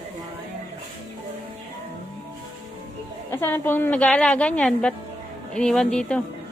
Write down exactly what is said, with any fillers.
Asan pong nag-aalaga niyan? Ba't iniwan dito?